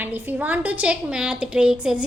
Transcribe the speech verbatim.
And if you want to check math tricks,